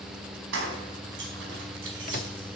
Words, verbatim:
(no speech)